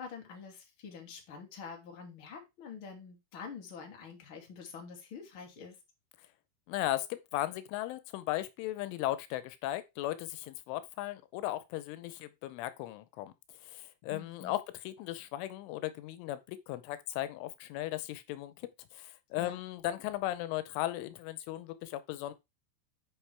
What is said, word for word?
war dann alles viel entspannter. Woran merkt man denn, wann so ein Eingreifen besonders hilfreich ist? Naja, es gibt Warnsignale, zum Beispiel, wenn die Lautstärke steigt, Leute sich ins Wort fallen oder auch persönliche Bemerkungen kommen. Ähm, Mhm. Auch betretenes Schweigen oder gemiegener Blickkontakt zeigen oft schnell, dass die Stimmung kippt. Ja. Ähm, dann kann aber eine neutrale Intervention wirklich auch beson